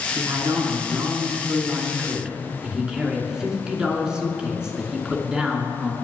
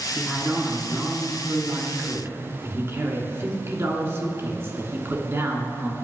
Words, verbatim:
He had on a long fur-lined coat, and he carried a fifty dollar suitcase that he put down on